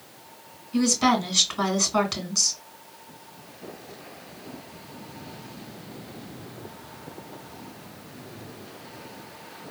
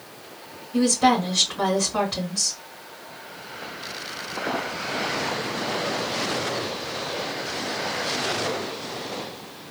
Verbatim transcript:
He was banished by the Spartans.